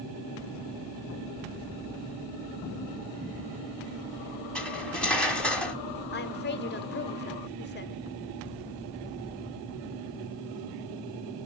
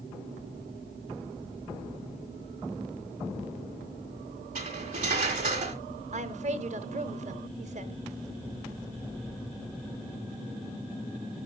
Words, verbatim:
I am afraid you don't approve of them, he said.